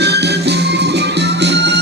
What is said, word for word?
(no speech)